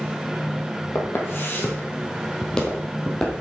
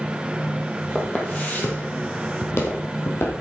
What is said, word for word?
(no speech)